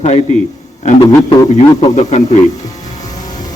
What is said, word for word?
society and with the youth of the country.